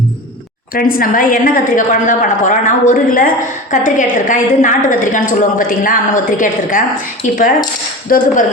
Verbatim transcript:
Friends, நம்ம எண்ணெய் கத்திரிக்காய் குழம்பு தான் பண்ண போகிறோம். நான் ஒரு கிலோ கத்திரிக்காய் எடுத்திருக்கேன். இது நாட்டு கத்திரிக்காய்னு சொல்லுவாங்க பார்த்தீங்களா, அந்த கத்திரிக்காய் எடுத்திருக்கேன். இப்போ தொக்கு பாருங்க,